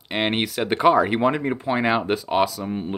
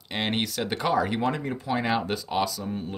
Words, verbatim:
and he said the card. He wanted me to point out this awesome